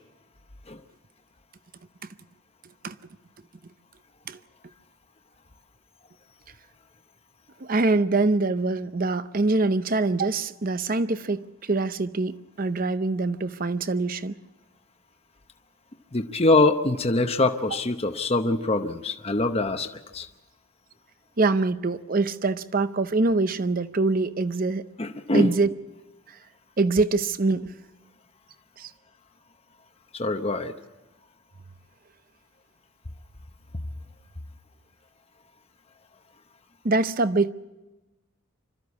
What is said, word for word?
And then there were the engineering challenges, the scientific curiosity are driving them to find solution. The pure intellectual pursuit of solving problems. I love that aspect. Yeah, me too. It's that spark of innovation that truly exi- exit excites me. Sorry, go ahead. That's the big